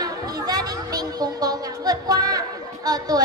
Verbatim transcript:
thì gia đình mình cũng cố gắng vượt qua ở tuổi